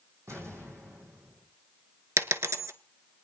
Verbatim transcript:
(no speech)